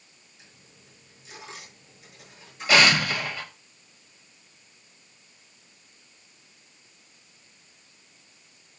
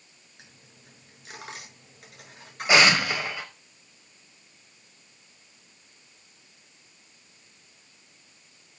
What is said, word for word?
(no speech)